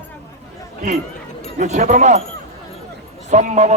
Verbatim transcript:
कि यो क्षेत्रमा सम्भव